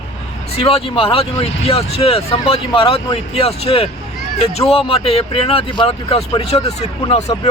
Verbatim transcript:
શિવાજી મહારાજનો ઇતિહાસ છે, સંભાજી મહારાજનો ઇતિહાસ છે, એ જોવા માટે એ પ્રેરણાથી ભારત વિકાસ પરિષદ સિદ્ધપુરના સભ્યો